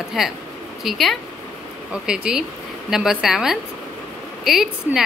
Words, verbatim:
है। ठीक है, okay ji. Number seven, it's